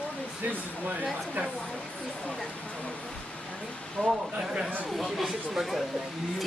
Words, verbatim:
This is why I attack. Oh, that's